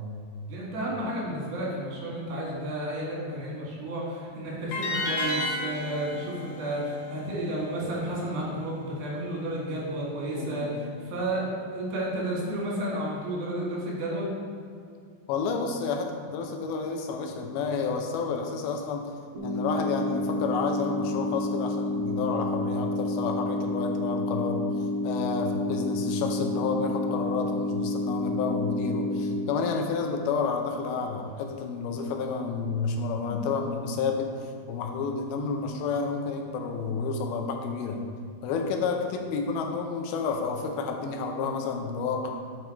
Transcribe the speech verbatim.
دي انت اهم حاجه بالنسبه لك المشروع اللي انت عايزه ده، ايا كان كان ايه المشروع، انك ترسمه كويس، آه، تشوف انت هت... لو مثلا حصل معاك دروب بتعمل له اداره جدوى كويسه. فانت انت درست له مثلا او عملت له دراسه دراسة جدوى؟ والله بص، يا حته الدراسه كده انا لسه ما جاش في دماغي. هو السبب الاساسي اصلا ان الواحد يعني يفكر عايز يعمل مشروع خاص كده عشان يدور على حريه اكتر، سواء حريه الوقت بقى، القرار آه في البيزنس، الشخص اللي هو بياخد قراراته ومش مستني عامل بقى ومديره. كمان يعني في ناس بتدور على دخل اعلى، حته ان الوظيفه دايما مش مر- مرتبها مش ثابت ومحدود، انما المشروع يعني ممكن يكبر ويوصل لارباح كبيره. غير كده كتير بيكون عندهم شغف او فكره حابين يحولوها مثلا لواقع.